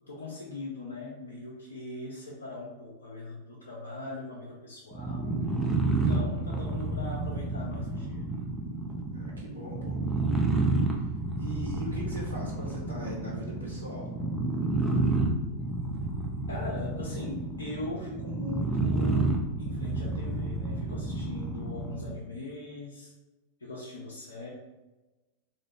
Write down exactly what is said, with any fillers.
Eu tô conseguindo, né, meio que separar um pouco a vida do trabalho, a vida pessoal. Então tá dando pra aproveitar mais o dia. Ah, que bom, pô. E, e o que que você faz quando você tá na vida pessoal? Cara, assim, eu fico muito em frente à T V, né? Fico assistindo alguns animes, fico assistindo série.